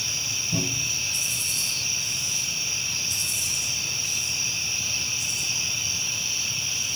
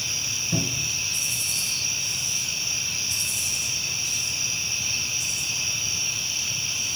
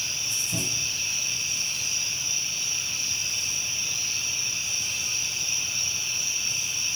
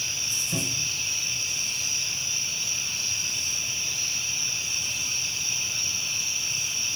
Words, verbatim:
(no speech)